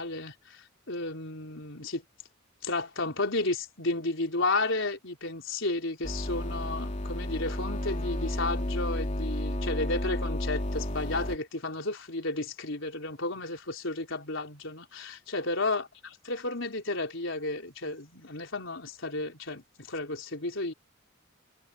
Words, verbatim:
Um, si tratta un po' di, ris- di individuare i pensieri che sono, come dire, fonte di disagio e di, cioè le idee preconcette sbagliate che ti fanno soffrire e riscriverle, un po' come se fosse un ricablaggio, no? Cioè, però altre forme di terapia che, cioè, a me fanno stare, cioè, è quella che ho seguito io,